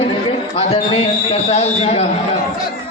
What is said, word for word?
आदरणीय करसाल जी का।